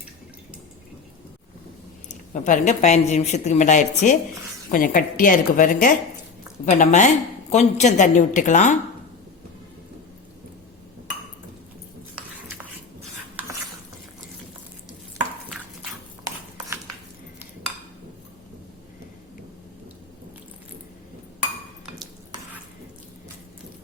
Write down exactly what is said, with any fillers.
இப்போ பாருங்கள் பதினஞ்சு நிமிஷத்துக்கு மேலே ஆயிடுச்சு. கொஞ்சம் கட்டியாக இருக்குது பாருங்கள். இப்போ நம்ம கொஞ்சம் தண்ணி விட்டுக்கலாம்.